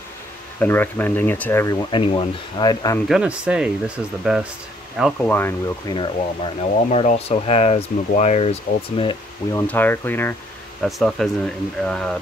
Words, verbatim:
than recommending it to everyone, anyone. I'd, I'm gonna say this is the best alkaline wheel cleaner at Walmart. Now Walmart also has Meguiar's Ultimate Wheel and Tire Cleaner. That stuff has an, uh,